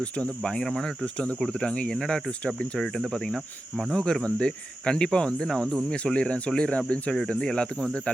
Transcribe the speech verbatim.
Twist வந்து பயங்கரமான twist வந்து கொடுத்துட்டாங்க. என்னடா ட்விஸ்ட் அப்படின்னு சொல்லிட்டு வந்து பார்த்திங்கன்னா, மனோகர் வந்து கண்டிப்பாக வந்து நான் வந்து உண்மையை சொல்லிடுறேன் சொல்லிடுறேன் அப்படின்னு சொல்லிட்டு வந்து எல்லாத்துக்கும் வந்து